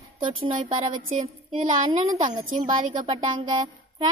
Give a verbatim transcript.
தொற்று நோய் பரவச்சு. இதுல அண்ணனும் தங்கச்சியும் பாதிக்கப்பட்டாங்க.